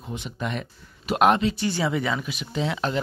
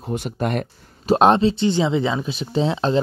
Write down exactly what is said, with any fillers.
हो सकता है। तो आप एक चीज़ यहाँ पे ध्यान कर सकते हैं, अगर